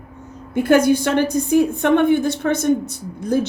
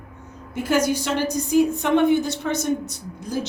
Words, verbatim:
Because you started to see, some of you, this person legit